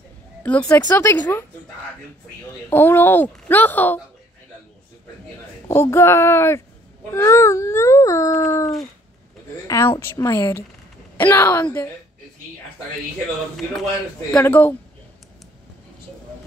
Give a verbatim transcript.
It looks like something's wrong. Oh no! No! Oh god! No, no. Ouch, my head. And now I'm dead. Gotta go.